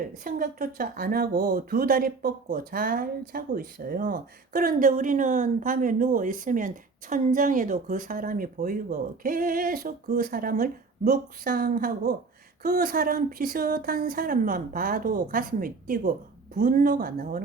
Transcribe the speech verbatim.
생각조차 안 하고 두 다리 뻗고 잘 자고 있어요. 그런데 우리는 밤에 누워 있으면 천장에도 그 사람이 보이고 계속 그 사람을 묵상하고 그 사람 비슷한 사람만 봐도 가슴이 뛰고 분노가 나오는